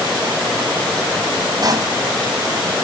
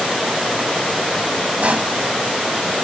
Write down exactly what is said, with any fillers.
(no speech)